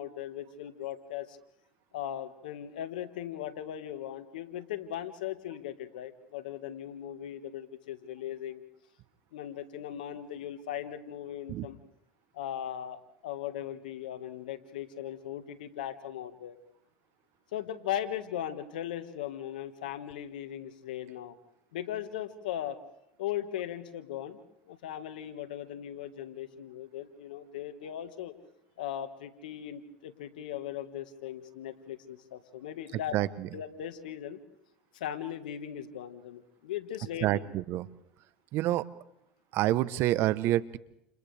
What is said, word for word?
out there which will broadcast uh, and everything, whatever you want. You within one search you'll get it, right? Whatever the new movie the which is releasing, and within a month you'll find that movie in some uh, uh, whatever the I mean Netflix or else O T T platform out there. So the vibe is gone, the thrill is gone, and family viewing is there now because the uh, old parents were gone. uh, Family, whatever the newer generation were there, you know, they they also uh, pretty in, pretty aware of these things, Netflix and stuff. So maybe that Exactly. because of this reason, family viewing is gone. So it is rare now. Exactly, bro. You know, I would say earlier